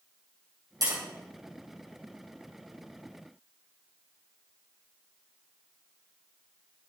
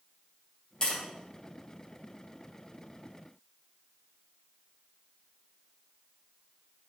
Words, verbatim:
(no speech)